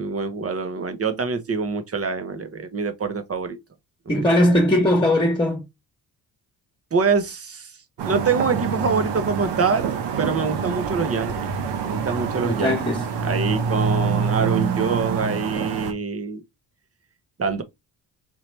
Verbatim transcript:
muy buen jugador, muy buen. Yo también sigo mucho la M L B, es mi deporte favorito. ¿Y cuál es tu equipo favorito? Pues no tengo un equipo favorito como tal, pero me gustan mucho los Yankees. Me gustan mucho los Yankees. Ahí con Aaron Judge, ahí dando.